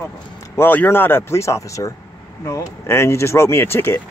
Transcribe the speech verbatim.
Well, you're not a police officer. No. And you just wrote me a ticket.